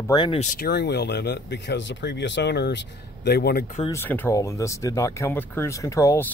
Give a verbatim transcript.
a brand new steering wheel in it because the previous owners, they wanted cruise control, and this did not come with cruise control.